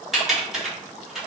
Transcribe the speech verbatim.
(no speech)